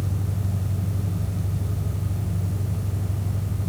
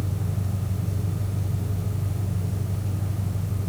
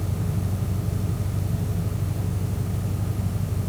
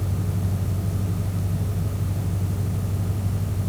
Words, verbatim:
(no speech)